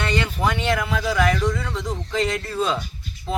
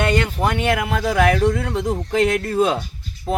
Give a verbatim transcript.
યાર કોણ યાર અમાર તો રાયડું રહ્યું ને બધું હુકાઈ હેડ્યું હોય